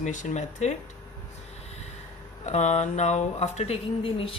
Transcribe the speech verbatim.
method. Uh, now after taking the initial